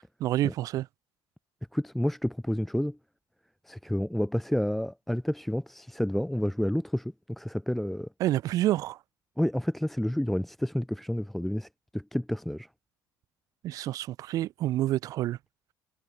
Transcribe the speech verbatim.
On aurait dû y Heu, penser. écoute, moi je te propose une chose, c'est qu'on on va passer à à l'étape suivante, si ça te va, on va jouer à l'autre jeu, donc ça s'appelle, heu Ah, il y en a plusieurs! oui, en fait, là, c'est le jeu, il y aura une citation de League of Legends, il va falloir deviner c'est de quel personnage. Ils s'en sont pris au mauvais troll.